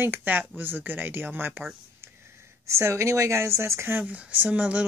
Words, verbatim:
I think that was a good idea on my part. So anyway guys, that's kind of some of my little